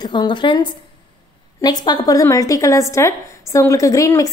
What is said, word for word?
எடுத்துக்கோங்க friends. Next பார்க்க போகிறது மல்டி கலர் ஸ்டட். ஸோ உங்களுக்கு க்ரீன் மிக்ஸ்